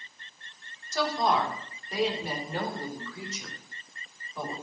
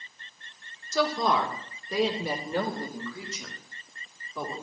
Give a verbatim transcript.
So far, they had met no living creature, but